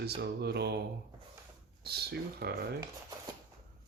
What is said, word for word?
is a little too high.